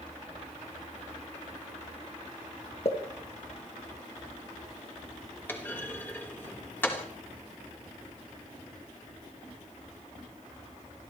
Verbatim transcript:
(no speech)